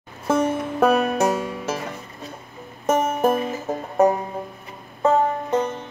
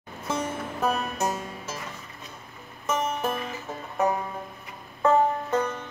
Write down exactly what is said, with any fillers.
(no speech)